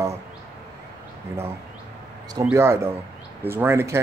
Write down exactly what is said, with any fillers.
You know, it's gonna be all right though. This rain came.